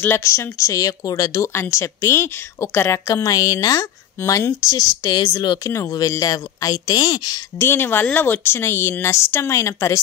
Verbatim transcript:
నిర్లక్ష్యం చేయకూడదు అని చెప్పి ఒక రకమైన మంచి స్టేజ్లోకి నువ్వు వెళ్ళావు. అయితే దీనివల్ల వచ్చిన ఈ నష్టమైన పరిస్థితి